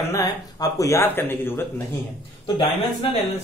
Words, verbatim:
करना है, आपको याद करने की जरूरत नहीं है। तो डायमेंशनल एनालिसिस